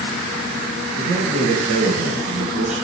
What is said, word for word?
Because they had failed him in the first